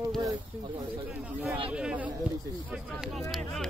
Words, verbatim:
Over